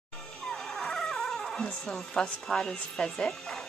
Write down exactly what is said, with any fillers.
So first part is physics.